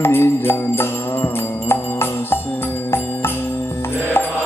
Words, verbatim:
निज दास।